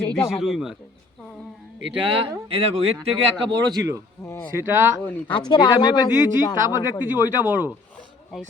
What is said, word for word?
বেশি রুই মাছ। এটা এই দেখো এর থেকে একটা বড় ছিল, সেটা এটা মেপে দিয়েছি, তারপর দেখতেছি ওইটা বড়।